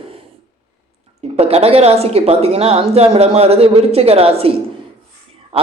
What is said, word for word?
இப்போ கடக ராசிக்கு பார்த்தீங்கன்னா அஞ்சாம் இடமாகிறது விருச்சிக ராசி.